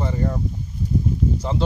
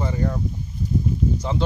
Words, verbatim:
பாருங்க. சந்தோஷம்.